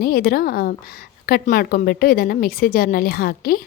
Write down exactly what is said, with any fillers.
ಇದರ ಕಟ್ ಮಾಡ್ಕೊಂಬಿಟ್ಟು ಇದನ್ನು ಮಿಕ್ಸಿ ಜಾರ್ನಲ್ಲಿ ಹಾಕಿ